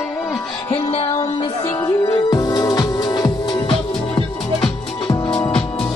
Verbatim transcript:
And now I'm missing you.